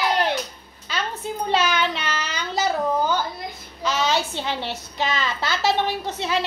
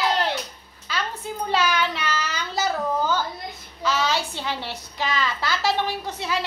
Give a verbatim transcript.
Ang simula ng laro ay si Haneska. Tatanungin ko si Haneska.